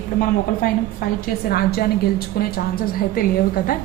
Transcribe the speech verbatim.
ఇప్పుడు మనం ఒకరి పైన ఫైట్ చేసి రాజ్యాన్ని గెలుచుకునే ఛాన్సెస్ అయితే లేవు కదా.